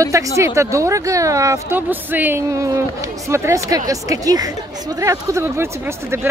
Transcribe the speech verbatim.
Такси это дорого, а автобусы, смотря с, как, с каких, смотря откуда вы будете просто добираться.